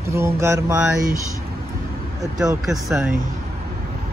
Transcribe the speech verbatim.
prolongar mais até o Cacém.